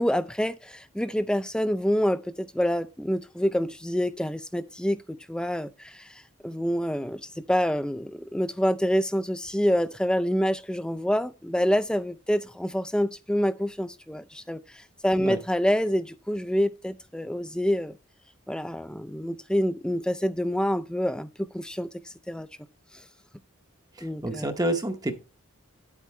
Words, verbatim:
Ou après, vu que les personnes vont, heu, peut-être, voilà, me trouver comme tu disais charismatique ou tu vois, heu, vont, heu, je sais pas, hem, me trouver intéressante aussi, heu, à travers l'image que je renvoie, bah, là, ça veut peut-être renforcer un petit peu ma confiance, tu vois? Ça ça va me Ouais. mettre à l'aise et du coup, je vais peut-être, heu, oser, heu, voilà, montrer une une facette de moi un peu un peu confiante et cetera, tu vois? Donc Donc c'est heu intéressant que tu aies